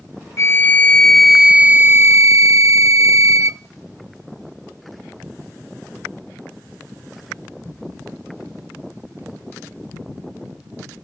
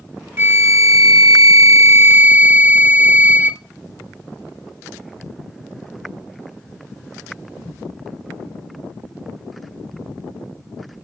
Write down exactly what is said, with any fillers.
(no speech)